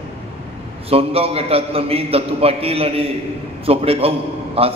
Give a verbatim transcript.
सोनगाव गटातनं मी दत्तू पाटील आणि चोपडे भाऊ आज